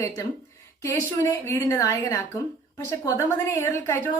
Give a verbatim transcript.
കയറ്റം കേശുവിനെ വീടിന്റെ നായകനാക്കും. പക്ഷെ കൊതമതിനെ ഏറിൽ കയറ്റണോ